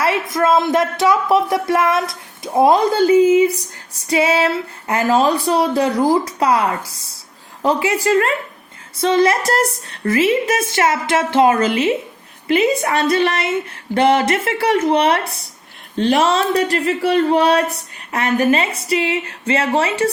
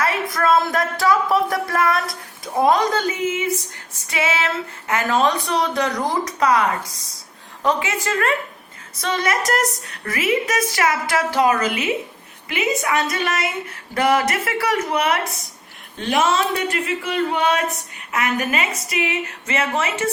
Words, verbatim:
right from the top of the plant to all the leaves, stem and also the root parts. Okay children? So let us read this chapter thoroughly. Please underline the difficult words, learn the difficult words, and the next day we are going to